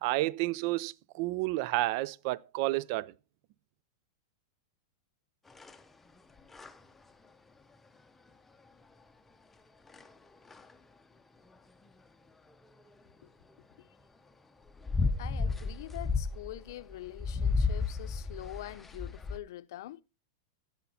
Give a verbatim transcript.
I think so. School has, but college doesn't. I agree that school gave relationships a slow and beautiful rhythm.